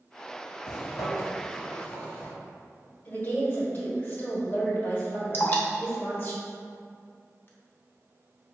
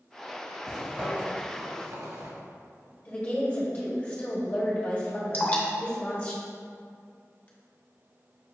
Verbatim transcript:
The gains of Duke still blurred by slumber, this monster